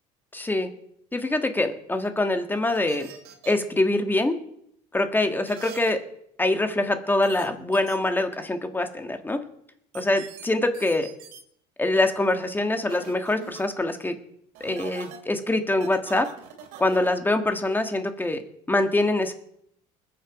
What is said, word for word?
Sí. Sí, fíjate que, o sea, con el tema de escribir bien, creo que hay o sea, creo que ahí refleja toda la buena o mala educación que puedas tener, ¿no? O sea, siento que en las conversaciones o las mejores personas con las que, eh, he escrito en WhatsApp, cuando las veo en persona, siento que mantienen ese